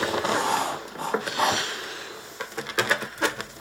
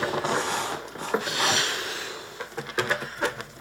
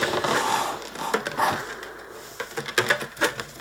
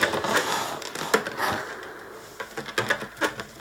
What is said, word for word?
(no speech)